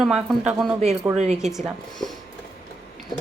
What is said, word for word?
মাখন টাখনও বের করে রেখেছিলাম।